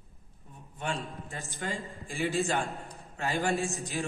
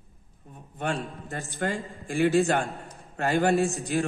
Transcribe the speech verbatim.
one. That's why L E D is on. But I one is zero.